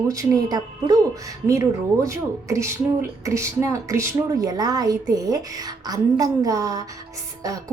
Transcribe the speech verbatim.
కూర్చునేటప్పుడు మీరు రోజు కృష్ణు కృష్ణ కృష్ణుడు ఎలా అయితే అందంగా